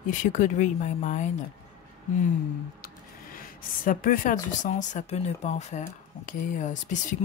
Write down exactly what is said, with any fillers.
If you could read my mind. Hmm. Ça peut faire du sens, ça peut ne pas en faire. Ok, euh, spécifiquement.